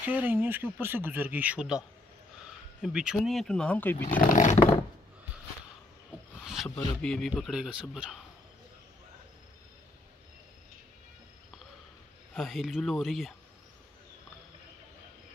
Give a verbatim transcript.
कह रही नहीं, उसके ऊपर से गुजर गई शोदा। बिच्छू नहीं है तो नाम का ही बिच्छू। सब्र, अभी अभी पकड़ेगा सब्र। हाँ, हिलजुल हो रही है।